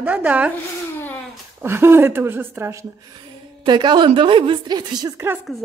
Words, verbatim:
Да-да. Это уже страшно. Так, Алан, давай быстрее, ты сейчас краска